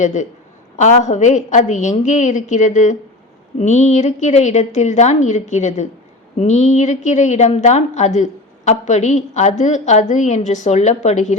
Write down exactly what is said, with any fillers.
ஆகவே அது எங்கே இருக்கிறது? நீ இருக்கிற இடத்தில்தான் இருக்கிறது. நீ இருக்கிற இடம்தான் அது. அப்படி அது அது என்று சொல்லப்படுகிற